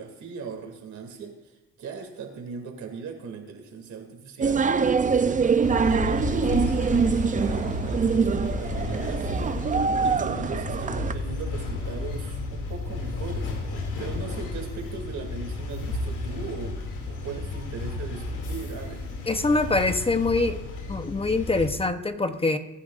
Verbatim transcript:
Tomografía o resonancia ya está teniendo cabida con la inteligencia artificial. This fine dance was created by Natalie Chinansky and Lindsay Sherman. Please enjoy. Eso me parece muy, muy interesante porque